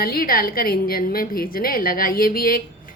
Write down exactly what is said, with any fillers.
नली डालकर इंजन में भेजने लगा। ये भी एक